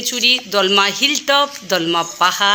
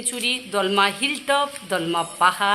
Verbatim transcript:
চুরি, দলমা হিলটপ, দলমা পাহাড়।